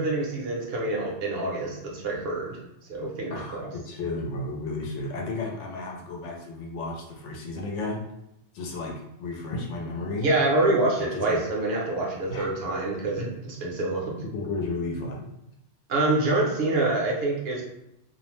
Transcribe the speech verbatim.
The new season's coming out in August, that's what I heard, so fingers It crossed. should, bro. It really should. I think I, I might have to go back to rewatch the first season again, just to like refresh my memory. Yeah, I've already watched it Just twice, so I'm gonna have to watch it a third time because it's been so long. I think it was really fun. Um, John Cena, I think, is